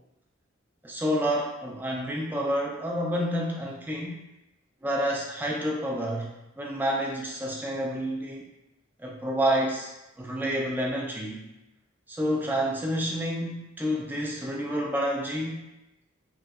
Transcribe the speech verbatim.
Solar and wind power are abundant and clean, whereas hydropower, when managed sustainably, uh, provides reliable energy. So, transitioning to this renewable energy